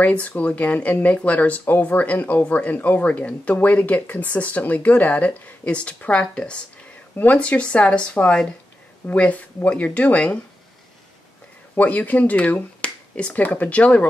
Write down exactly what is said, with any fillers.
grade school again and make letters over and over and over again. The way to get consistently good at it is to practice. Once you're satisfied with what you're doing, what you can do is pick up a Jelly Roll